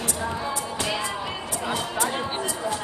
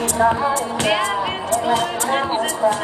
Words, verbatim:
Yeah.